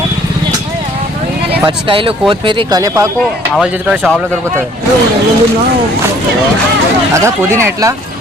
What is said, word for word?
పచ్చికాయలు, కొత్తిమీర, కరివేపాకు ఆవాల జీలకర్ర షాప్లో దొరుకుతుంది. అదా పుదీనా ఎట్లా?